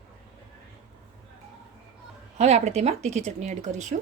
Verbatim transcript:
હવે આપણે તેમાં તીખી ચટણી એડ કરીશું.